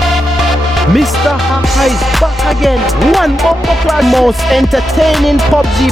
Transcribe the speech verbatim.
Mister Hawk is back again. One bumper class most entertaining P U B G